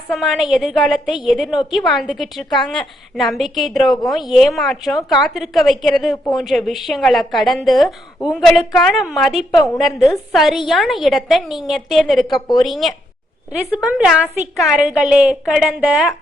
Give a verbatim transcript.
மோசமான எதிர்காலத்தை எதிர்நோக்கி வாழ்ந்துகிட்டு இருக்காங்க. நம்பிக்கை துரோகம், ஏமாற்றம், காத்திருக்க வைக்கிறது போன்ற விஷயங்களை கடந்து உங்களுக்கான மதிப்பை உணர்ந்து சரியான இடத்தை நீங்க தேர்ந்தெடுக்க போறீங்க. ரிஷபம் ராசிக்காரர்களே, கடந்த